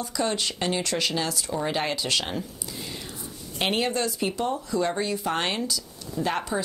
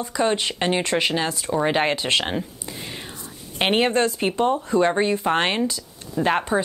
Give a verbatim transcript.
health coach, a nutritionist, or a dietitian. Any of those people, whoever you find, that person